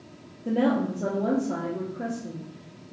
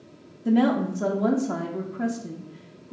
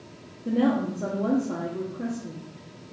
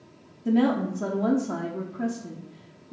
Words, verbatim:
The mountains on one side were crested with